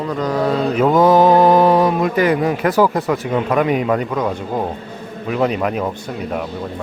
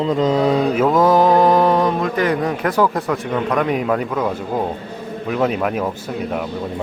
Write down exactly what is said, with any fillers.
오늘은 요번 물때에는 계속해서 지금 바람이 많이 불어가지고 물건이 많이 없습니다. 물건이